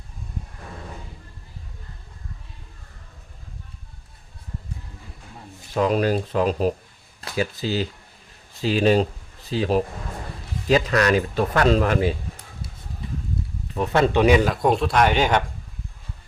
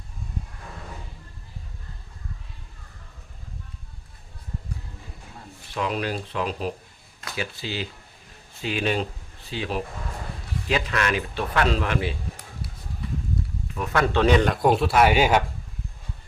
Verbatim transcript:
สองหนึ่งสองหกเจ็ดสี่สี่หนึ่งสี่หกเจ็ดห้านี่เป็นตัวฟันมาครับนี่ตัวฟันตัวเน้นละโค้งสุดท้ายด้วยครับ